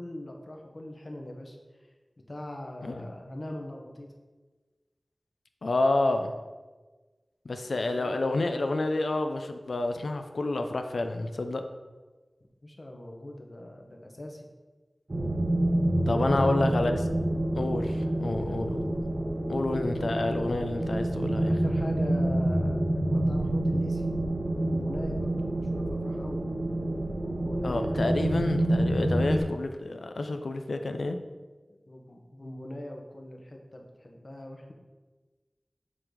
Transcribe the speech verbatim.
كل الافراح وكل الحنن يا باشا بتاع هنعمل لخبطيطه. اه بس لو الاغنيه الاغنيه دي اه بش- بسمعها في كل الافراح فعلا، تصدق؟ مش موجوده، ده ده الاساسي. طب انا هقول لك على اسم. قول قول قول قول قول انت الاغنيه اللي انت عايز تقولها ايه. اخر حاجه بتاع محمود الليثي، اغنيه برضه مشهوره في افراح قوي. اه تقريبا تقريبا. طب هي في كوبليه، اشهر كوبليه فيها كان ايه؟ بونبونايه وكل الحته بتحبها واحنا